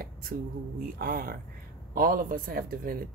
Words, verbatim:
to who we are. All of us have divinity